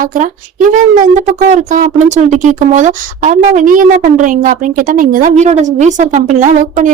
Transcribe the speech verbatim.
பாக்குறேன், இவன் இந்த பக்கம் இருக்கான் அப்படின்னு சொல்லிட்டு கேட்கும் போது அருணாவை நீ என்ன பண்றீங்க அப்படின்னு கேட்டா, நீங்க தான் வீரோட வீசர் கம்பெனில ஒர்க் பண்ணி